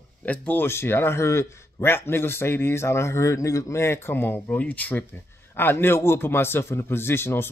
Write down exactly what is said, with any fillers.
That's bullshit. I done heard rap niggas say this. I done heard niggas, man, come on, bro. You tripping. I never would put myself in a position on some